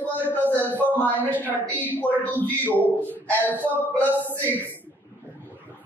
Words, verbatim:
plus alpha minus thirty equal to zero, alpha plus six